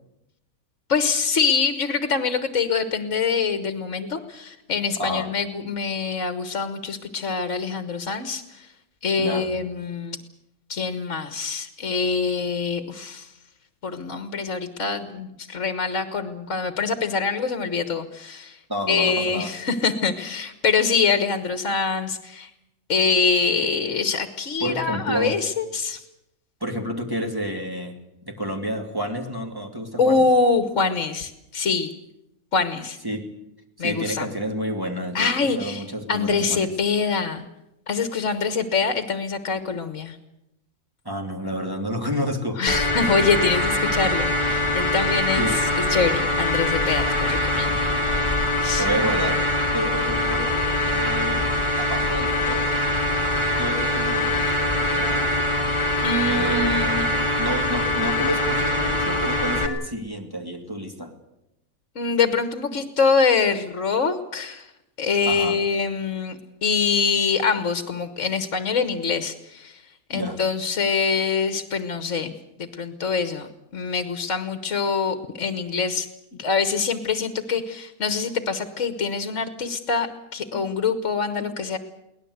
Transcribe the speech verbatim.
Pues sí, yo creo que también lo que te digo depende de- del momento. En español Ah, me, gu- me ha gustado mucho escuchar a Alejandro Sanz. ya. Em, ¿quién más? Eh, uf, por nombres, ahorita mm, re mala con... Cuando me pones a pensar en algo se me olvida todo. No, no, no, no pasa Eh, nada. pero sí, Alejandro Sanz. Eh, Por Shakira a ejemplo, veces. por ejemplo, tú que eres de, de Colombia, de Juanes, ¿no, no te gusta Juanes? Uh, Juanes. Sí, Juanes. Sí, Me sí, tiene gusta. canciones muy buenas. Yo he Ay, escuchado muchas buenas de Andrés Juanes. Cepeda. ¿Has escuchado a Andrés Cepeda? Él también es acá de Colombia. Ah, no, la verdad no lo conozco. Oye, tienes que escucharlo. Él también es, Sí, es chévere. Andrés Cepeda, te lo recomiendo. lo voy a guardar. Y por ejemplo, eh, aparte del rock, ¿tú de qué género te gusta escuchar? Mm, O no, no, no que no escuches mucho, pero ¿cuál es el siguiente ahí en tu lista? mm, de pronto un poquito de rock. Ajá, em, y ambos, como en español y en inglés. ya. Entonces, pues no sé, de pronto eso. Me gusta mucho en inglés. A veces siempre siento que, no sé si te pasa que tienes un artista que, o un grupo, banda, lo que sea,